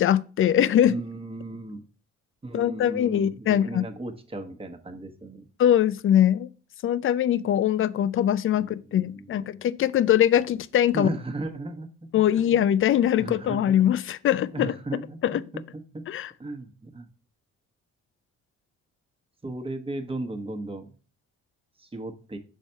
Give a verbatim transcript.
ちゃって。うーん。うんうんその度に、うん。なんか、逆になんか落ちちゃうみたいな感じですよね。そうですね。その度にこう音楽を飛ばしまくって、なんか結局どれが聴きたいんかも、もういいやみたいになることもあります。それでどんどんどんどん絞っていっ